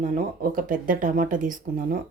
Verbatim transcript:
నేను ఒక పెద్ద టమాటా తీసుకున్నాను.